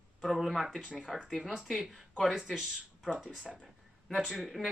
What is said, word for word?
problematičnih aktivnosti koristiš protiv sebe. Znači,